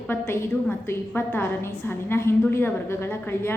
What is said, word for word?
ಇಪ್ಪತ್ತೈದು ಮತ್ತು ಇಪ್ಪತ್ತಾರನೇ ಸಾಲಿನ ಹಿಂದುಳಿದ ವರ್ಗಗಳ ಕಲ್ಯಾಣ